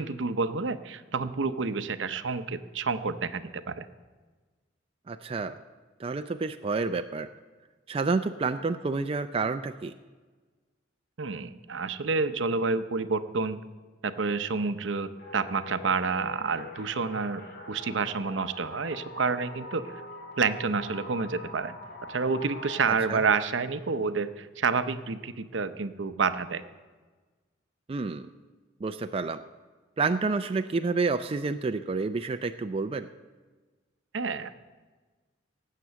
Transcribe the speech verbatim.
কিন্তু দুর্বল হলে তখন পুরো পরিবেশে একটা সংকেত সংকট দেখা দিতে পারে। আচ্ছা, তাহলে তো বেশ ভয়ের ব্যাপার। সাধারণত প্লাঙ্কটন কমে যাওয়ার কারণটা কি? হুম, আসলে জলবায়ু পরিবর্তন, তারপরে সমুদ্র তাপমাত্রা বাড়া আর দূষণ আর পুষ্টি ভারসাম্য নষ্ট হয়, এসব কারণে কিন্তু প্ল্যাংটন আসলে কমে যেতে পারে। তাছাড়া অতিরিক্ত সার আচ্ছা, বা রাসায়নিকও ওদের স্বাভাবিক বৃদ্ধিতে কিন্তু বাধা দেয়। হুম, বুঝতে পারলাম। প্লাঙ্কটন আসলে কিভাবে অক্সিজেন তৈরি করে এই বিষয়টা একটু বলবেন? হ্যাঁ?